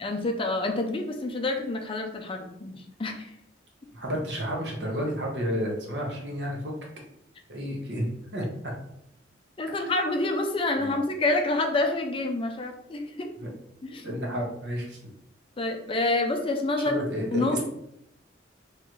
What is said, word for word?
أنا نسيت اه انت كبير بس مش لدرجة انك حضرت الحرب ماشي. ما حضرتش الحرب، مش الدرجه دي الحرب تسعمية وعشرين يعني، فكك. ايه في ايه؟ انت الحرب دي بصي انا همسكها لك لحد اخر الجيم مش عارف. لا، استنى حرب، ماشي. طيب آه، بصي اسمها شجرة شجرة ايه؟ إيه؟ نوم.